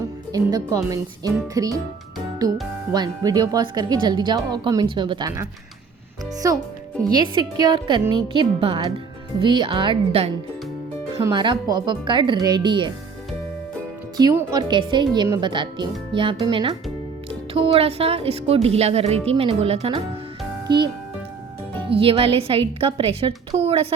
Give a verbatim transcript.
In the comments in three to one. Video pause करके जल्दी जाओ और कमेंट्स में बताना। सो so, ये सिक्योर करने के बाद वी आर डन, हमारा पॉपअप कार्ड रेडी है। क्यों और कैसे ये मैं बताती हूँ। यहाँ पे मैं ना थोड़ा सा इसको ढीला कर रही थी। मैंने बोला था ना कि ये वाले साइड का प्रेशर थोड़ा सा